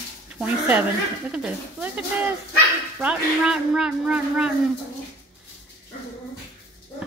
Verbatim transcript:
twenty-seven. Look at this. Look at this. Rotten, rotten, rotten, rotten, rotten.